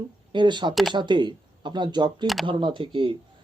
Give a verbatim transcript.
এর সাথে সাথে আপনার যকৃৎ ধারণা থেকে